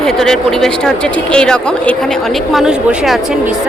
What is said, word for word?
ভেতরের পরিবেশটা হচ্ছে ঠিক এই রকম। এখানে অনেক মানুষ বসে আছেন বিশ্রাম